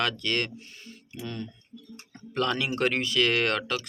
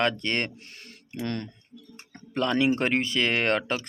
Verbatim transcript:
આ જે પ્લાનિંગ કર્યું છે અટક